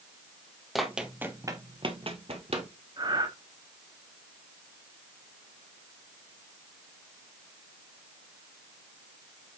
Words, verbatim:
(no speech)